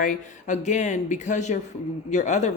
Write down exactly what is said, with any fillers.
right? Again, because your your other